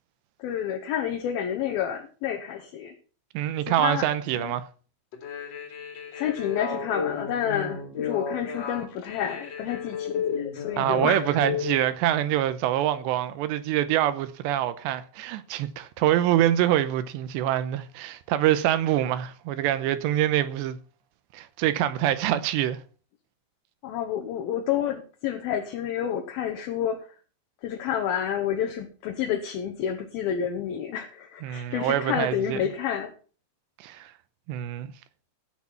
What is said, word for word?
对对对，看了一些，感觉那个那个还行。嗯，你看完《三体》了吗？三体应该是看完了，但就是我看书真的不太不太记情节，所以啊，我也不太记得，看很久了，早都忘光了。我只记得第二部不太好看，头一部跟最后一部挺喜欢的。它不是三部嘛，我就感觉中间那部是最看不太下去的。啊，我我我都记不太清了，因为我看书就是看完我就是不记得情节，不记得人名，嗯，就是我也不看了等于太记得。没看。嗯，